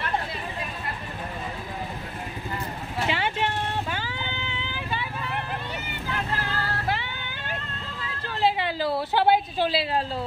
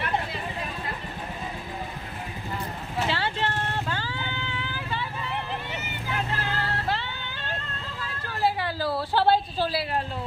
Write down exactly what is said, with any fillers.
Tata, bye bye bye bye. সবাই চলে গেল, সবাই চলে গেল।